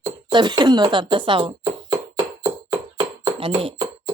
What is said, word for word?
ตะเวนมาตัดตะเสาอันนี้